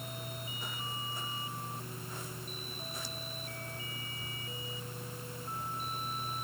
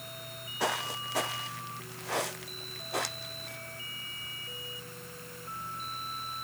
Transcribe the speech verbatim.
(no speech)